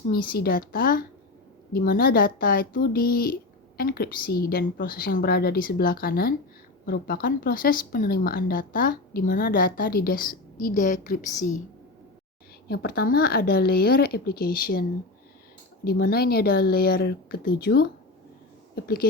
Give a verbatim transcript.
transmisi data, di mana data itu dienkripsi dan proses yang berada di sebelah kanan merupakan proses penerimaan data di mana data dides- didekripsi. Yang pertama ada layer application, di mana ini adalah layer ketujuh. Application